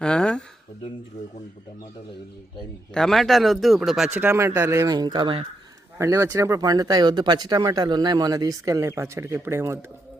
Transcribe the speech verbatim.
టమాటాలు వద్దు ఇప్పుడు, పచ్చి టమాటాలు ఏమి ఇంకా మళ్ళీ వచ్చినప్పుడు పండుతాయి వద్దు. పచ్చి టమాటాలు ఉన్నాయి మొన్న తీసుకెళ్ళినాయి పచ్చడికి, ఇప్పుడు ఏమొద్దు.